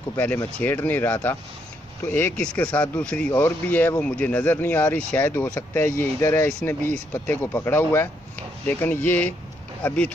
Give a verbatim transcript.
को पहले मैं छेड़ नहीं रहा था, तो एक इसके साथ दूसरी और भी है, वो मुझे नज़र नहीं आ रही। शायद हो सकता है ये इधर है, इसने भी इस पत्ते को पकड़ा हुआ है, लेकिन ये अभी